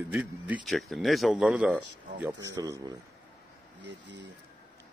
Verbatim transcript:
Dik, dik çektin. Neyse onları da altı, yapıştırırız buraya. yedi